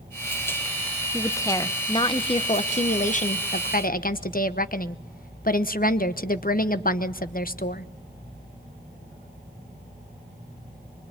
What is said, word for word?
He would care, not in fearful accumulation of credit against a day of reckoning, but in surrender to the brimming abundance of their store.